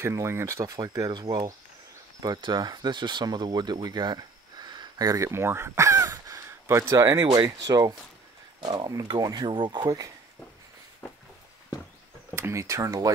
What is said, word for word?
kindling and stuff like that as well. But uh, that's just some of the wood that we got. I gotta get more. But uh, anyway, so uh, I'm gonna go in here real quick. Let me turn the light